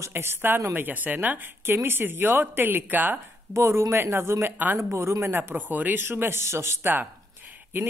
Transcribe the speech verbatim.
αισθάνομαι για σένα και εμείς οι δυο τελικά μπορούμε να δούμε αν μπορούμε να προχωρήσουμε σωστά. Είναι